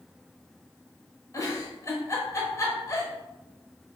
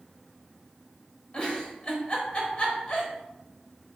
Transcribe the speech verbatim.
(no speech)